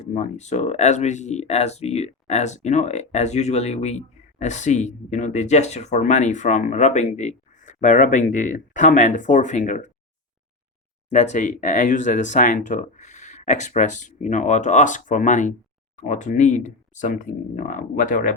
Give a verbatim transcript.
money. So as we as we as you know as usually we uh, see, you know the gesture for money from rubbing the by rubbing the thumb and the forefinger. That's a I use as a sign to express, you know or to ask for money, or to need something, you know whatever